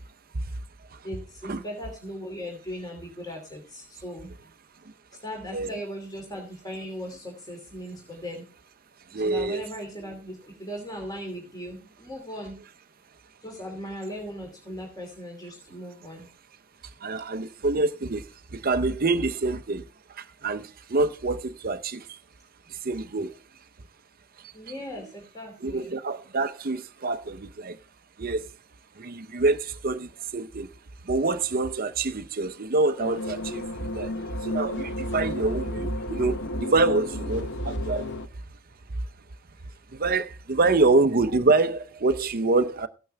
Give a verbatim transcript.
It's it's better to know what you're doing and be good at it. So start. I feel like everyone should just start defining what success means for them, so that whenever Yes. you say that if if it doesn't align with you, move on. Just admire, learn one or two from that person, and just move on. And, and the funniest thing is, you can be doing the same thing and not wanting to achieve the same goal. Yes, You know, exactly. that, that too is part of it. Like, yes, we, we went to study the same thing, but what you want to achieve with yours is not what I want to achieve. Like, so now you define your own goal, you know, define what you want actually. Define, define your own goal, define what you want